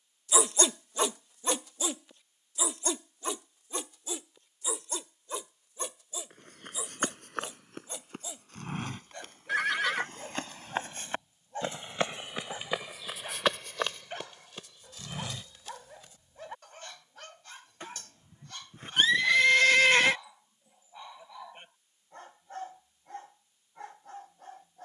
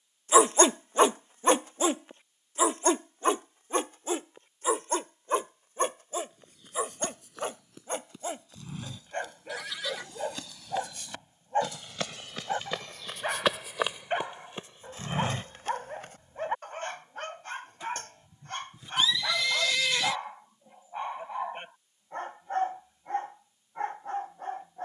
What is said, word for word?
(no speech)